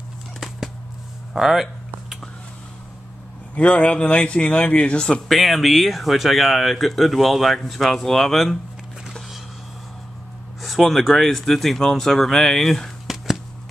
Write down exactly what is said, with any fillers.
Alright. Here I have the nineteen ninety, just a Bambi, which I got at Goodwill back in two thousand eleven. It's one of the greatest Disney films ever made.